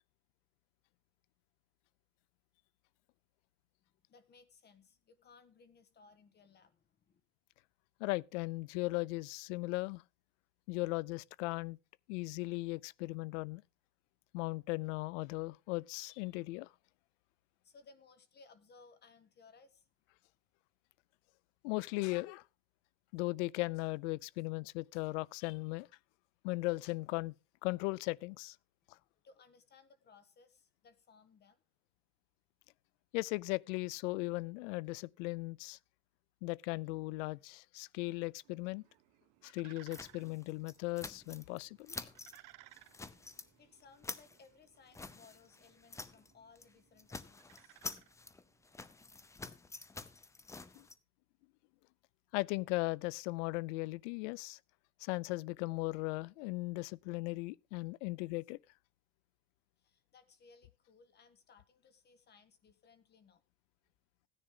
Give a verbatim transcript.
That makes sense. You can't bring a star into your lab. Right, and geology is similar. Geologists can't easily experiment on mountain or the Earth's interior. So they mostly observe and theorize. Mostly, uh, though they can uh, do experiments with uh, rocks and mi- minerals in con- control settings. To understand the process that formed them. Yes, exactly. So even uh, disciplines that can do large scale experiment still use experimental methods when possible. It sounds like every science borrows elements from all the different fields. I think uh, that's the modern reality. Yes, science has become more uh, indisciplinary and integrated. That's really cool. I'm starting to see science differently now.